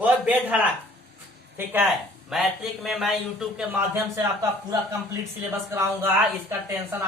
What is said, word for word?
और बेधड़क, ठीक है। मैट्रिक में मैं यूट्यूब के माध्यम से आपका पूरा कंप्लीट सिलेबस कराऊंगा, इसका टेंशन